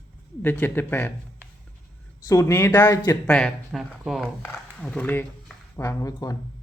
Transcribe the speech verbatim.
ได้เจ็ดได้แปดสูตรนี้ได้เจ็ดแปดนะครับก็เอาตัวเลขวางไว้ก่อน